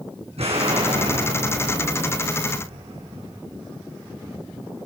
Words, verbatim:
(no speech)